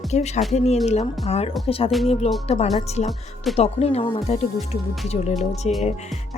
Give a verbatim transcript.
ওকে সাথে নিয়ে নিলাম, আর ওকে সাথে নিয়ে ব্লগটা বানাচ্ছিলাম। তো তখনই না আমার মাথায় একটা দুষ্টু বুদ্ধি চলে এলো যে